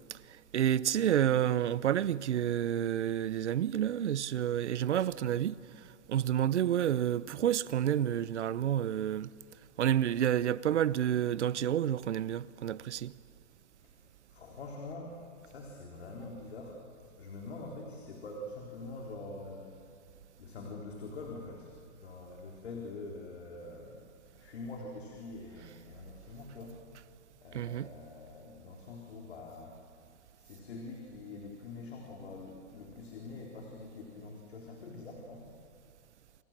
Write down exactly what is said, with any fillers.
Et tu sais, euh, on parlait avec euh, des amis là, sur- et j'aimerais avoir ton avis. On se demandait, ouais, euh, pourquoi est-ce qu'on aime euh, généralement. euh, on aime, il y a, il y a pas mal de d'anti-héros, genre qu'on aime bien, qu'on apprécie. Franchement, ça c'est vraiment bizarre. Je me demande en fait si c'est pas tout simplement genre euh, le syndrome de Stockholm en fait. Genre euh, le fait de euh, fuis-moi je te suis et inversement tu vois. Mhm. Euh, dans le sens où bah c'est celui qui est le plus méchant qu'on va le, le plus aimer et pas celui qui est le plus gentil. Tu vois, c'est un peu bizarre, je pense.